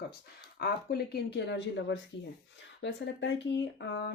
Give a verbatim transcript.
Cups, आपको लेकिन इनकी एनर्जी लवर्स की है। तो ऐसा लगता है कि आ,